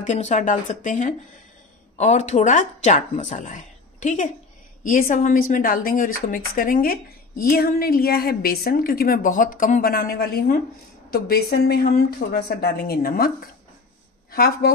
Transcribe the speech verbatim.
के अनुसार डाल सकते हैं, और थोड़ा चाट मसाला है, ठीक है। ये सब हम इसमें डाल देंगे और इसको मिक्स करेंगे। ये हमने लिया है बेसन, क्योंकि मैं बहुत कम बनाने वाली हूँ, तो बेसन में हम थोड़ा सा डालेंगे नमक, हाफ बाउल